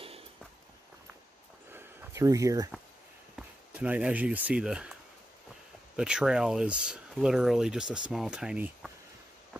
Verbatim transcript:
through here tonight. As you can see, the the trail is literally just a small tiny